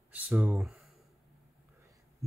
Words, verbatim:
So